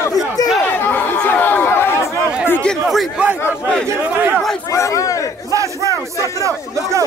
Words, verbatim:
He did. He getting free bikes. He getting free bikes, baby. Last round, suck it up. Let's go.